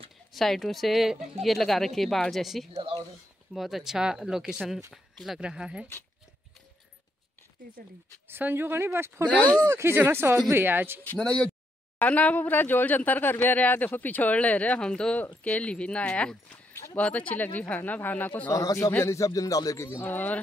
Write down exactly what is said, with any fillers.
साइडों से ये लगा रखी है बार जैसी, बहुत अच्छा लोकेशन लग रहा है। संजू का नहीं बस फोटो खींचना शौक भी आज ना, वो पूरा जोल जंतर कर भी रहा, देखो पिछोड़ ले रहे हम तो के लिए भी ना आया। बहुत अच्छी लग रही भावना, भावना को शौक भी है। और